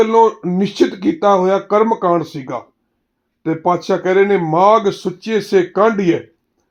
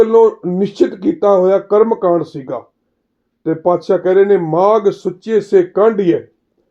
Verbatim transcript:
ਵੱਲੋਂ ਨਿਸ਼ਚਿਤ ਕੀਤਾ ਹੋਇਆ ਕਰਮ ਕਾਂਡ ਸੀਗਾ। ਤੇ ਪਾਤਸ਼ਾਹ ਕਹਿ ਰਹੇ ਨੇ ਮਾਗ ਸੁੱਚੇ ਸੇ ਕਾਂਢੀਏ,